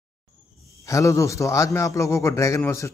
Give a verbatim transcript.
hello दोस्तों, आज मैं आप लोगों को ड्रैगन वर्सेस